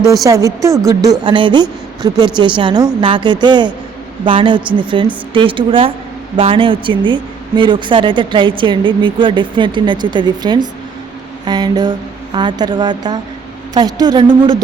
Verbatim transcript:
Dosa with గుడ్డు అనేది prepare చేశాను. నాకైతే బాగానే వచ్చింది ఫ్రెండ్స్, టేస్ట్ కూడా బాగానే వచ్చింది. మీరు ఒకసారి అయితే ట్రై చేయండి, మీకు కూడా డెఫినెట్లీ నచ్చుతుంది ఫ్రెండ్స్. అండ్ ఆ తర్వాత ఫస్ట్ రెండు మూడు